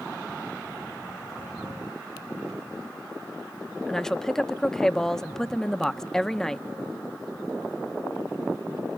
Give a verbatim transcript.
And I shall pick up the croquet balls and put them in the box every night.